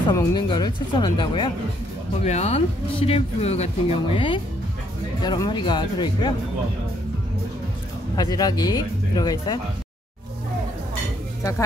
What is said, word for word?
먹는 거를 추천한다고요. 보면 시림프 같은 경우에 여러 마리가 들어있고요. 바지락이 들어가 있어요. 자,